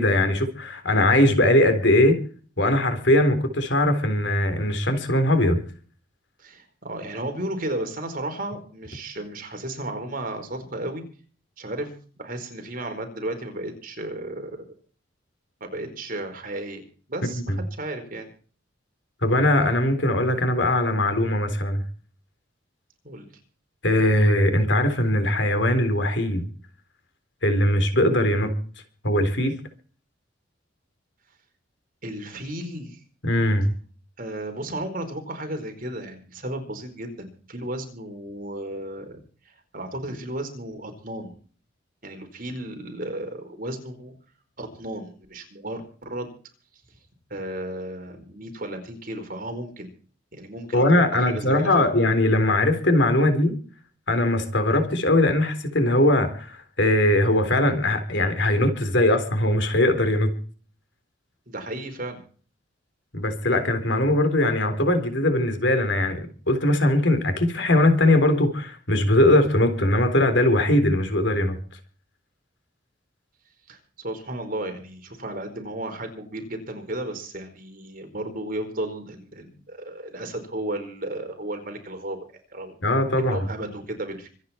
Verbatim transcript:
ده يعني شوف، انا عايش بقالي قد ايه وانا حرفيا ما كنتش اعرف ان ان الشمس لونها ابيض. اه يعني هو بيقولوا كده، بس انا صراحه مش مش حاسسها معلومه صادقه قوي. مش عارف، بحس ان في معلومات دلوقتي ما بقتش ما بقتش حقيقيه، بس محدش عارف يعني. طب انا انا ممكن اقول لك انا بقى على معلومة مثلا. قول لي. إيه، انت عارف ان الحيوان الوحيد اللي مش بيقدر ينط هو الفيل؟ الفيل؟ امم آه بص، انا ممكن اتوقع حاجه زي كده يعني، لسبب بسيط جدا. الفيل وزنه آه انا اعتقد الفيل وزنه اطنان. يعني الفيل آه وزنه اطنان، مش مجرد آه مية ولا ميتين كيلو. فاه ممكن، يعني ممكن هو انا اتوقع انا حاجه زي كده بصراحة فعلا. يعني لما عرفت المعلومة دي انا ما استغربتش قوي، لان حسيت اللي هو إيه، هو فعلا ه- يعني هينط ازاي اصلا؟ هو مش هيقدر ينط. ده حقيقي فعلا. بس لا، كانت معلومة برضو يعني يعتبر جديدة بالنسبة لي أنا. يعني قلت مثلا ممكن أكيد في حيوانات تانية برضو مش بتقدر تنط، إنما طلع ده الوحيد اللي مش بيقدر ينط. بس هو سبحان الله يعني، شوف على قد ما هو حجمه كبير جدا وكده، بس يعني برضه يفضل ال ال الأسد هو ال هو الملك الغابة يعني، رغم اه إنه طبعا. هبدوا كده بالفيل.